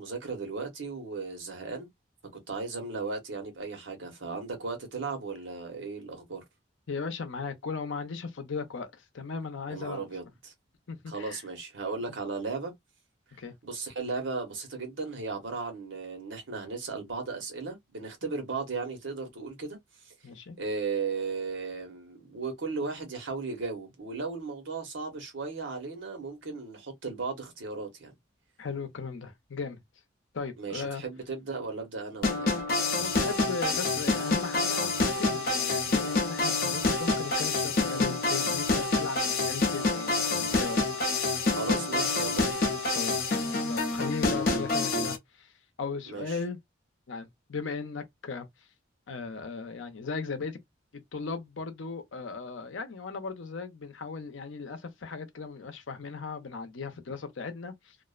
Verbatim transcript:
مذاكرة دلوقتي وزهقان، فكنت عايز املى وقت يعني بأي حاجة. فعندك وقت تلعب ولا ايه الأخبار؟ يا باشا معاك، ولو ما عنديش افضلك وقت. تمام، انا يا عايز نهار العب أبيض. بصراحه. خلاص ماشي، هقولك على لعبة. اوكي. بص، هي اللعبة بسيطة جدا، هي عبارة عن إن إحنا هنسأل بعض أسئلة، بنختبر بعض يعني، تقدر تقول كده. ماشي. آم، وكل واحد يحاول يجاوب، ولو الموضوع صعب شوية علينا ممكن نحط لبعض اختيارات يعني. حلو الكلام ده جامد. طيب ماشي، آه تحب تبدأ ولا أبدأ أنا ولا إيه؟ بس بس اهم حاجه ال- بما اننا احنا في النص كده ممكن نتكلم شويه في الرياضه المصريه الحديثه ونسال عن التاريخ كده. ايه رايك؟ خلاص ماشي، يلا بينا. خلاص طب خليني بقى اقول لك انا كده. اول ماشي. سؤال. يعني بما انك آه آه يعني زيك زي بقية الطلاب برضو آه آه يعني وانا برضو زيك بنحاول، يعني للاسف في حاجات كده ما بنبقاش فاهمينها بنعديها في الدراسة بتاعتنا.